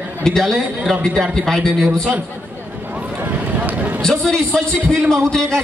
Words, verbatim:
विद्यालय र विद्यार्थी भाइ बहिनीहरू छन् जसरी शैक्षिक फिल्डमा उत्रिएका